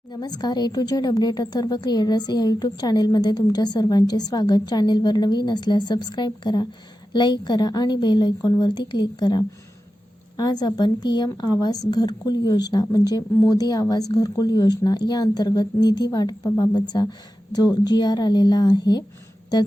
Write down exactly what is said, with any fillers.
नमस्कार, ए to Z update Atharva creators या YouTube चॅनेलमध्ये तुमच्या सर्वांचे स्वागत। चॅनेलवर नवीन असल्यास सबस्क्राईब करा, लाईक करा आणि बेल आयकॉनवरती क्लिक करा। आज आपण पी एम आवास घरकुल योजना म्हणजे मोदी आवास घरकुल योजना या अंतर्गत निधी वाटपाबाबतचा जो जी आर आलेला आहे तर